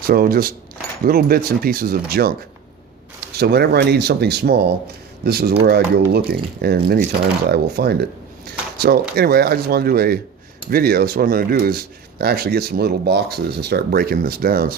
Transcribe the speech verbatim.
So just little bits and pieces of junk. So whenever I need something small, this is where I go looking, and many times I will find it. So anyway, I just want to do a video. So what I'm going to do is actually get some little boxes and start breaking this down.